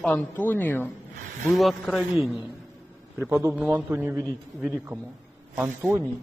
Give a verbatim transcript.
Антонию было откровение, преподобному Антонию Великому. Антоний